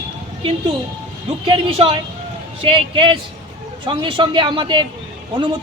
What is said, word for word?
কিন্তু দুঃখের বিষয় সেই কেস সঙ্গে সঙ্গে আমাদের অনুমতি